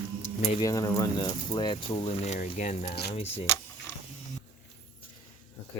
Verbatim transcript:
Maybe I'm going to run the flare tool in there again now. Let me see. Okay.